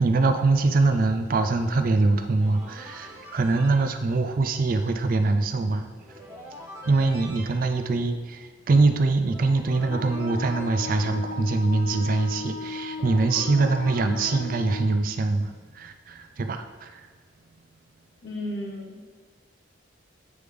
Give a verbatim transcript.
里面的空气真的能保证特别流通吗？可能那个宠物呼吸也会特别难受吧，因为你你跟那一堆跟一堆你跟一堆那个动物在那么狭小的空间里面挤在一起，你能吸的那个氧气应该也很有限吧，对吧？嗯，